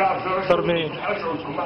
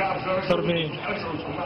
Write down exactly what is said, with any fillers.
तर मी